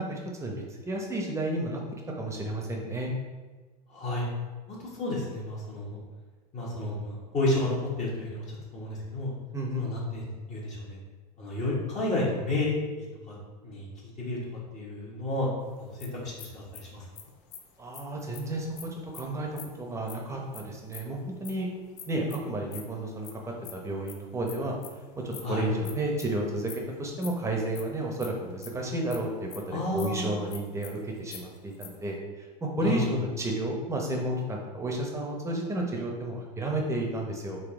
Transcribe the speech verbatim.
なんか一つ見つけやすい時代にもなってきたかもしれませんね。はい。あとそうですね、まあ、その、まあ、その、まあ、後遺症が残っているというふうにおっしゃったと思うんですけども、その、うんうん。なんて言うんでしょうね。あの、よ海外の名医とかに聞いてみるとかっていうのは、あの、選択肢としてあったりしますか？ああ、全然そこはちょっと考えたことがなかったですね。もう本当にね、あくまで日本のそのかかってた病院の方では、もうちょっとこれ以はい。上ね、治療を続けたとしても改善はね、おそらく難しいだろうっていうことで後遺症のあ認定を受けてしまっていたので、もうこあ、れ以上の治療、まあ、専門機関とかお医者さんを通じての治療ってもう諦めていたんですよ。